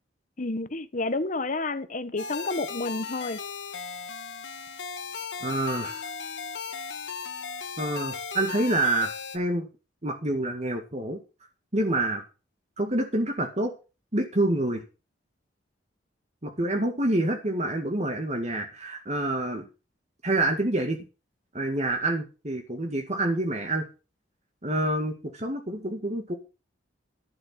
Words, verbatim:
Dạ đúng rồi đó anh, em chỉ sống có một mình thôi. Ờ, ờ, anh thấy là em mặc dù là nghèo khổ nhưng mà có cái đức tính rất là tốt, biết thương người. Mặc dù em không có gì hết nhưng mà em vẫn mời anh vào nhà. Ờ, hay là anh tính vậy đi. Ờ, nhà anh thì cũng chỉ có anh với mẹ anh. Ờ, cuộc sống nó cũng cũng cũng cũng